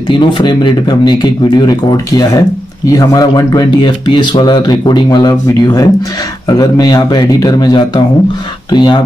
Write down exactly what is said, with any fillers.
तीनों frame rate पे हमने एक एक वीडियो रिकॉर्ड किया है। ये हमारा one twenty F P S वाला रिकॉर्डिंग वाला वीडियो है। अगर मैं यहाँ पे एडिटर में जाता हूँ तो यहाँ